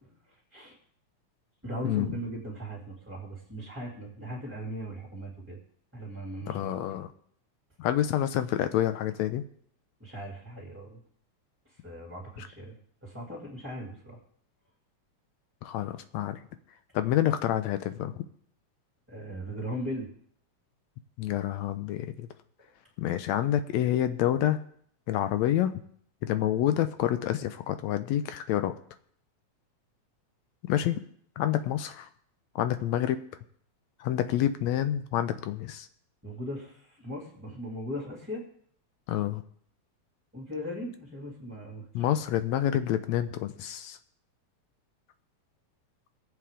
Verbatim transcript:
بنحاول نصرف مم. منه جدا في حياتنا بصراحة، بس مش حياتنا، دي حياة الأغنياء والحكومات وكده. احنا ما آه. مالناش دعوة بيه. آه. هل بيسأل مثلا في الأدوية وحاجات زي دي؟ مش عارف الحقيقة، بس ما أعتقدش يعني، بس أعتقد مش عارف بصراحة. خلاص ما عليك. طب مين اللي اخترع الهاتف بقى؟ آه، ده جراهام بيل. جراهام بيل. ماشي، عندك ايه هي الدولة العربية اللي موجودة في قارة آسيا فقط؟ وهديك اختيارات. ماشي، عندك مصر، وعندك المغرب، عندك لبنان، وعندك تونس. موجودة في مصر، مش موجودة في آسيا. اه. قول كده تاني عشان بس ما ما خدتش بالي. مصر، المغرب، لبنان، تونس.